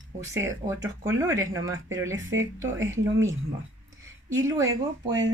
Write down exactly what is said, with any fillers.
Usé otros colores nomás, pero el efecto es lo mismo. Y luego pueden